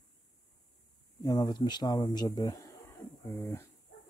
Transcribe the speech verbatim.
Ja nawet myślałem, żeby